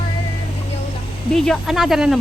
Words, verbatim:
Video, another na naman.